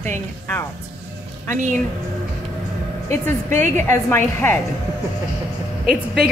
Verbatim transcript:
thing out. I mean, it's as big as my head. It's bigger.